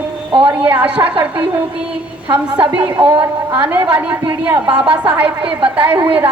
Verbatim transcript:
और ये आशा करती हूँ कि हम सभी और आने वाली पीढ़ियाँ बाबा साहेब के बताए हुए